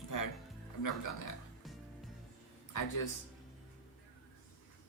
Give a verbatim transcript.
Okay, I've never done that. I just